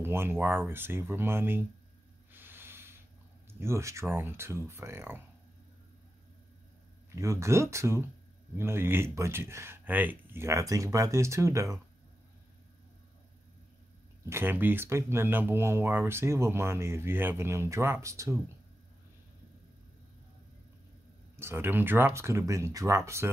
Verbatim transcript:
one wide receiver money, you a strong two, fam. You're good two. You know, you get, but you, hey, you got to think about this too, though. You can't be expecting that number one wide receiver money if you're having them drops too. So them drops could have been drops